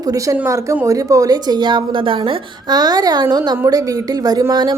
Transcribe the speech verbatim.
പുരുഷന്മാർക്കും ഒരുപോലെ ചെയ്യാവുന്നതാണ്. ആരാണോ നമ്മുടെ വീട്ടിൽ വരുമാനം